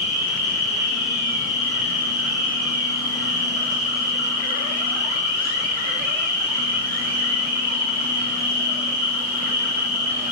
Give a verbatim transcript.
(no speech)